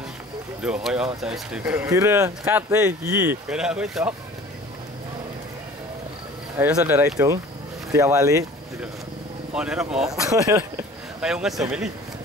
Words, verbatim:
Duh, koyo saya sedih. Kira kate yi. Kira kowe cok. Ayo saudara hitung. Diawali. Tidak. Oh, daerah po. Kayak ngesom ini.